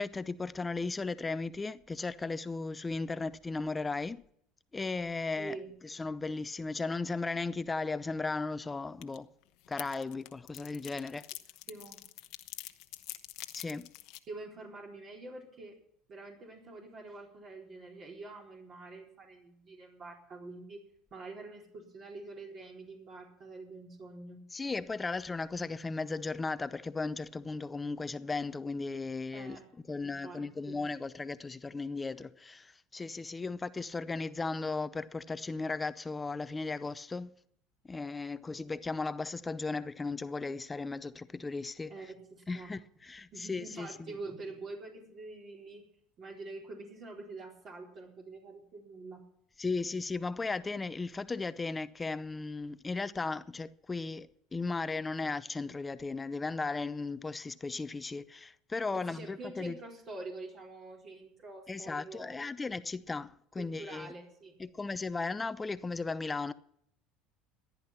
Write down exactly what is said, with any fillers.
Ti portano le isole Tremiti, che cercale su, su internet, ti innamorerai. E Sì. che sono bellissime, cioè non sembra neanche Italia, sembra, non lo so, boh, Caraibi, qualcosa del genere. Devo, Sì. devo informarmi meglio perché veramente pensavo di fare qualcosa del genere. Cioè, io amo il mare e fare gite in barca, quindi magari fare un'escursione alle isole Tremiti in barca sarebbe un sogno. Sì, e poi tra l'altro è una cosa che fai in mezza giornata, perché poi a un certo punto comunque c'è vento, quindi Eh, con, con il infatti, gommone, col traghetto si torna indietro. Sì, sì, sì, io infatti sto organizzando per portarci il mio ragazzo alla fine di agosto, eh, così becchiamo la bassa stagione perché non c'ho voglia di stare in mezzo a troppi turisti. eh, ci sta. Sì, sì, Infatti, sì. voi- per voi poi che siete lì, immagino che quei mesi sono presi d'assalto, non potete fare più nulla. Sì, sì, sì, ma poi Atene, il fatto di Atene è che mh, in realtà, cioè, qui il mare non è al centro di Atene, deve andare in posti specifici, però Eh la sì, è maggior più un parte di... centro storico, diciamo, centro Esatto, e storico, Atene è città, quindi culturale, sì. è come se vai a Napoli, è come se vai a Milano.